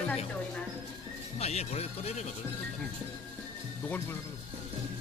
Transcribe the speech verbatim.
なっております。まあいいや、これ取れればこれで取った。うん。どこにぶら下がる？